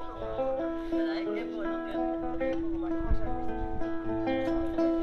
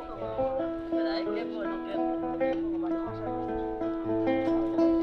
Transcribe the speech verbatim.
Ay, qué bueno que